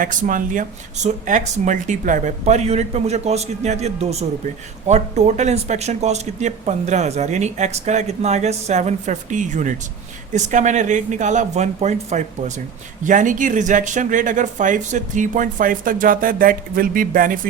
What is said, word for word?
x मान लिया, सो x multiply by per unit पे मुझे कॉस्ट कितनी आती है दो सौ रुपये और टोटल इंस्पेक्शन कॉस्ट कितनी है पंद्रह हज़ार, यानी x का कितना आ गया सेवन फिफ्टी यूनिट्स। इसका मैंने रेट निकाला वन पॉइंट फाइव परसेंट, यानी कि रिजेक्शन रेट अगर फाइव से थ्री पॉइंट फाइव तक जाता है दैट विल बी बेनिफिशियल